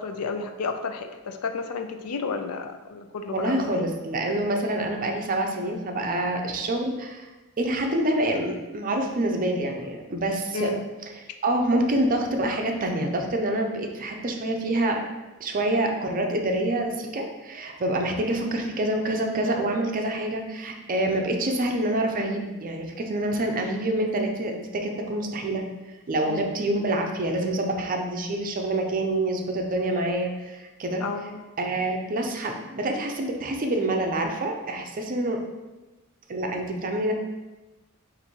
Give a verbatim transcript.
دي أوي، إيه أكتر حاجة؟ تاسكات مثلًا كتير والّا كُلّه والله بقى؟ خالص، لإنه مثلًا أنا بقى لي سبع سنين، فبقى الشغل إلى حدٍ ما بقى م معروف بالنسبة لي يعني، بس إمم. آه، ممكن ضغط بقى حاجات تانية، ضغط إن أنا بقيت في حتّة شوية فيها شوية قرارات إدارية سيكا، بابقى محتاجة أفكّر في كذا وكذا وكذا وأعمل كذا حاجة، آآ ما بقيتش سهل إن أنا أعرف أغيب، يعني فكرة إن أنا مثلًا أغيب يومين تلاتة دي تكاد تكون مستحيلة، لو غِبت يوم بالعافية لازم أضبّط حد يشيل الشغل مكاني، يضبط الدنيا معايا، كده. آه. آآ plus ح بدأت أحس ب تحسّي بالملل عارفة، إحساس إنه لأ، أنتِ بتعملي ن